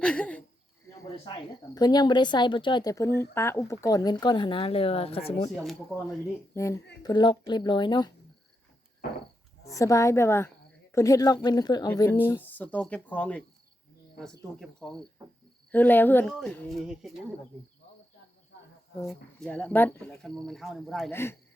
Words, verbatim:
เพิ่นยังบ่ได้ใส่บ่จ้อยแต่เพิ่นปาอุปกรณ์เว้นก่อนหั่นนะเลยว่าสมมุติอุปกรณ์อยู่นี่แม่นเพิ่นล็อกเรียบร้อยเนาะสบายแบบว่าเพิ่นเฮ็ดล็อกเว้นเพิ่นเอาเว้นนี่สโตเก็บของอีกอ่าสตูเก็บของเฮือแล้วเฮือนนี่เฮ็ดยังแบบนี้โอ้บัดคันมันเฮานี่บ่ได้แล้ว